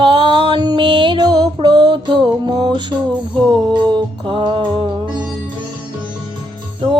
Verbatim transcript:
জন্মেরও প্রথম শুভক্ষণ।